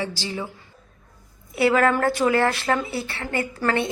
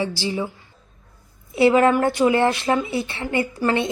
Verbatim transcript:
লাগছিল। এবার আমরা চলে আসলাম এইখানে, মানে